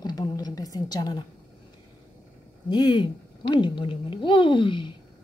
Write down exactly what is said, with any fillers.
Kurban olurum ben senin canına. Ne? Oğlum oğlum oğlum.